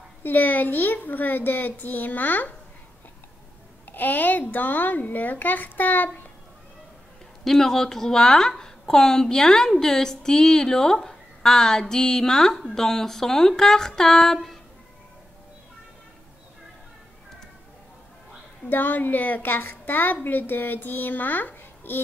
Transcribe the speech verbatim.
Le livre de Dima est dans le cartable. Numéro trois. Combien de stylos a Dima dans son cartable? Dans le cartable de Dima,